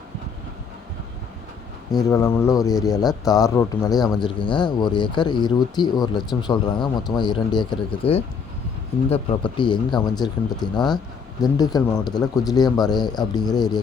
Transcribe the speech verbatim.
நீர்வளம் உள்ள ஒரு ஏரியாவில் தார் ரோட்டு மேலேயே அமைஞ்சிருக்குங்க. ஒரு ஏக்கர் இருபத்தி ஒரு லட்சம் சொல்கிறாங்க. மொத்தமாக இரண்டு ஏக்கர் இருக்குது. இந்த ப்ராப்பர்ட்டி எங்கே அமைஞ்சிருக்குன்னு பார்த்திங்கன்னா திண்டுக்கல் மாவட்டத்தில் குஜிலியம்பாறை அப்படிங்கிற ஏரியா